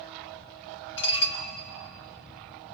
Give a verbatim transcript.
(no speech)